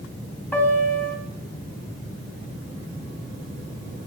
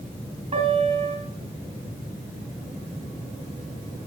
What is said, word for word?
(no speech)